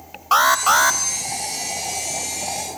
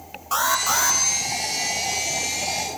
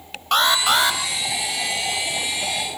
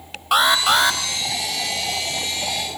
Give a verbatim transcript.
(no speech)